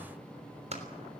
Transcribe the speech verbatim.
(no speech)